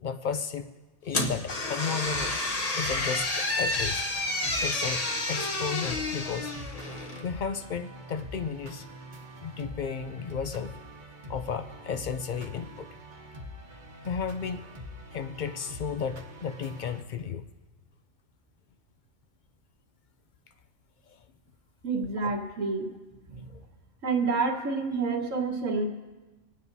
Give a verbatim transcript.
The first sip is that environment isn't just a taste, it's an exposure because you have spent thirty minutes depriving yourself of a essentially input. You have been emptied so that the tea can fill you. Exactly. And that feeling helps also